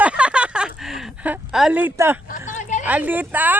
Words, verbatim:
Alita. Alita.